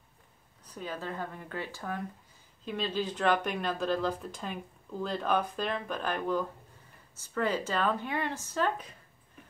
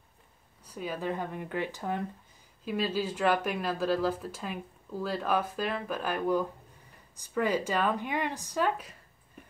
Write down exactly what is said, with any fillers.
So yeah, they're having a great time. Humidity's dropping now that I left the tank lid off there, but I will spray it down here in a sec.